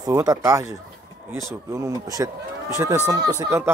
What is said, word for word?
Foi ontem à tarde, isso, eu não prestei, prestei atenção, porque eu sei que ela tá